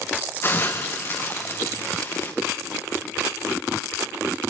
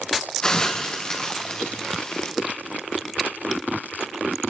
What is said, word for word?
(no speech)